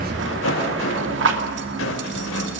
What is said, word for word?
(no speech)